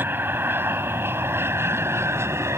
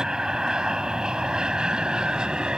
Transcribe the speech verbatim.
(no speech)